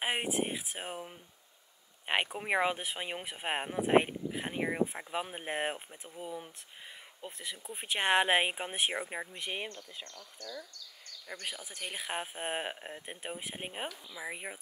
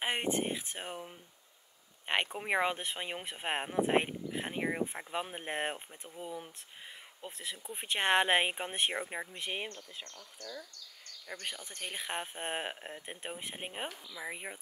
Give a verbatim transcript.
uitzicht zo. Ja, ik kom hier al dus van jongs af aan. Want wij gaan hier heel vaak wandelen of met de hond. Of dus een koffietje halen. En je kan dus hier ook naar het museum, dat is daarachter. Daar hebben ze altijd hele gave uh, tentoonstellingen. Maar hier had